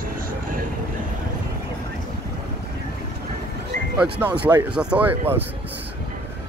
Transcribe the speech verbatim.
It's not as late as I thought it was. It's